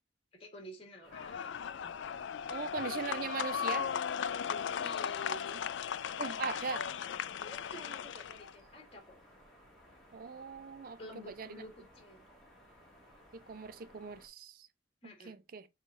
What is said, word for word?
Pakai conditioner. Oh, conditionernya manusia? Oh, ada. Ada kok. Oh, aku coba cari nanti. E-commerce, e-commerce. Oke, oke.